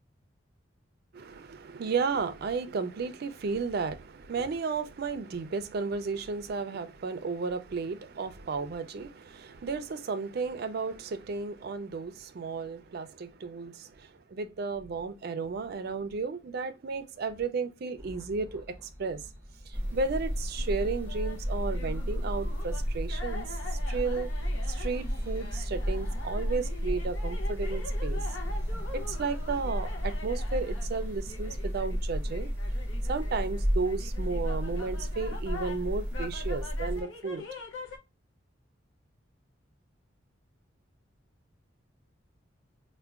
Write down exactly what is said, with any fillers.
Yeah, I completely feel that. Many of my deepest conversations have happened over a plate of pav bhaji. There's a something about sitting on those small plastic tools with the warm aroma around you that makes everything feel easier to express. Whether it's sharing dreams or venting out frustrations, still street food settings always create a comfortable space. It's like the atmosphere itself listens without judging. Sometimes those more moments feel even more precious than the food.